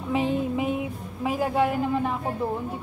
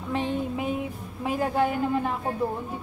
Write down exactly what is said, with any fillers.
May, may, may lagayan naman ako doon.